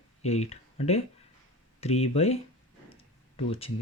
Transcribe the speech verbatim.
Eight అంటే three by two వచ్చింది.